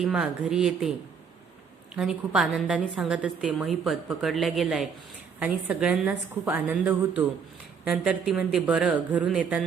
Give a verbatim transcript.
मा घरी येते आणि खूप आनंदाने सांगत असते महिपत पकडला गेलाय आणि सगळ्यांनाच खूप आनंद होतो. नंतर ती म्हणते बरं घरून येताना